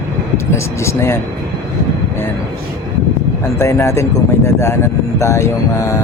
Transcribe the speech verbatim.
Alas diyes na yan. Ayan. Antayin natin kung may dadaanan tayong uh,